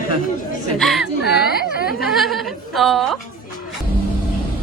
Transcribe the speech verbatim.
Oo.